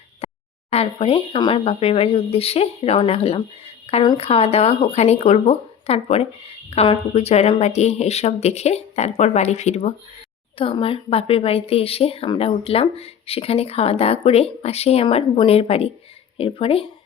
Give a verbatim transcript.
তারপরে আমার বাপের বাড়ির উদ্দেশ্যে রওনা হলাম, কারণ খাওয়া দাওয়া ওখানেই করব। তারপরে কামারপুকুর, জয়রামবাটি এসব দেখে তারপর বাড়ি ফিরব। তো আমার বাপের বাড়িতে এসে আমরা উঠলাম, সেখানে খাওয়া দাওয়া করে পাশেই আমার বোনের বাড়ি। এরপরে